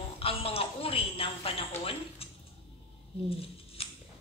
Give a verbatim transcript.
ang mga uri ng panahon? Hmm.